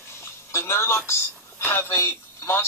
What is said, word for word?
The Nurlux have a monster